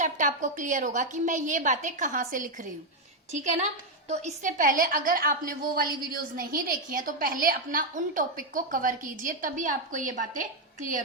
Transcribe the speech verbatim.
Concept आपको clear होगा कि मैं ये बातें कहाँ से लिख रही हूँ, ठीक है ना। तो इससे पहले अगर आपने वो वाली वीडियोस नहीं देखी है तो पहले अपना उन टॉपिक को कवर कीजिए, तभी आपको ये बातें क्लियर